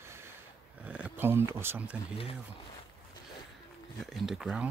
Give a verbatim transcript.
a pond or something here, or here in the ground.